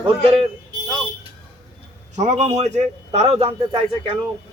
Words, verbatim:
খদ্দেরের সমাগম হয়েছে, তারাও জানতে চাইছে কেন